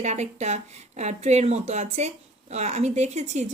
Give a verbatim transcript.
আরেকটা ট্রের মতো আছে, আমি দেখেছি